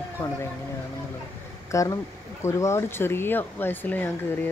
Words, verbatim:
നോക്കുകയാണ് ഇത് എങ്ങനെയാണെന്നുള്ളത്. കാരണം ഒരുപാട് ചെറിയ വയസ്സിൽ ഞാൻ കയറിയ